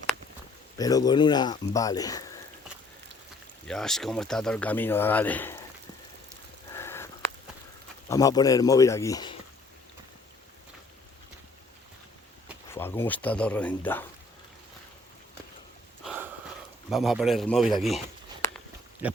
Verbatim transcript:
Pero con una vale. Dios, cómo está todo el camino, vale. Vamos a poner el móvil aquí. Uf, cómo está todo reventado. Vamos a poner el móvil aquí.